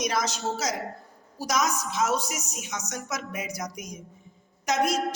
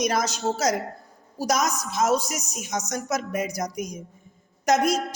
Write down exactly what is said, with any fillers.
निराश होकर उदास भाव से सिंहासन पर बैठ जाते हैं। तभी